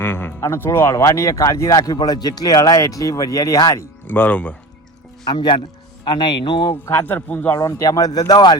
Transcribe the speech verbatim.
અને થોડું હળવાની એ કાળજી રાખવી પડે, જેટલી હળાય એટલી વરિયાળી હારી. બરોબર, સમજ્યા ને? અને એનું ખાતર પૂંજાડવાનું, ત્યાં દવા